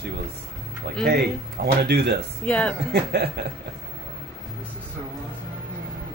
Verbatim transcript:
She was like, mm-hmm. hey, I want to do this. Yep. This is so awesome.